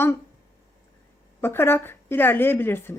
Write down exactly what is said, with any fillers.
bakarak ilerleyebilirsiniz.